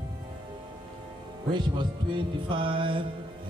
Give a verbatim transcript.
When she was twenty-five,